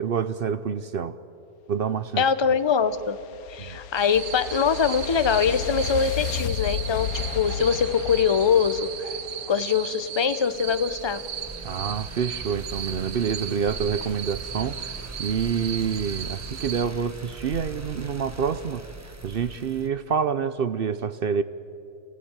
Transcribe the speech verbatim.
Eu gosto de série policial. Vou dar uma chance. É, eu também gosto. Aí, nossa, é muito legal. E eles também são detetives, né? Então, tipo, se você for curioso, gosta de um suspense, você vai gostar. Ah, fechou então, Milena. Beleza, obrigado pela recomendação. E assim que der eu vou assistir. Aí numa próxima a gente fala, né, sobre essa série.